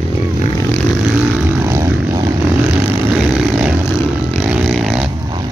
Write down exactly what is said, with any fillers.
(no speech)